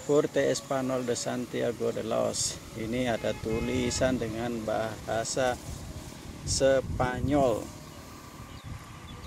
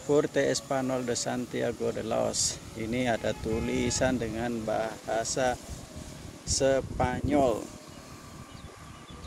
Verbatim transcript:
Corte Español de Santiago de Laos. Ini ada tulisan dengan bahasa Spanyol.